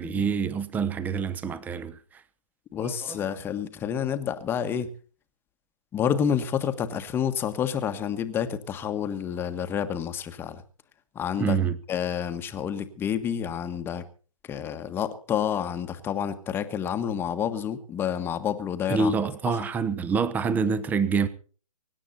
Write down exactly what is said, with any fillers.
ايه افضل الحاجات اللي انت سمعتها له؟ بص، خل... خلينا نبدأ بقى ايه. برضه من الفترة بتاعت ألفين وتسعتاشر عشان دي بداية التحول للراب المصري فعلا. عندك امم آه، مش هقولك بيبي، عندك آه، لقطة، عندك طبعا التراك اللي عامله مع بابزو ب- مع بابلو داير على اللقطة الصح. حد اللقطة حد ده تراك جامد.